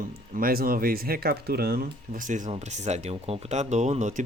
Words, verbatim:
mais uma vez recapitulando, vocês vão precisar de um computador, um notebook,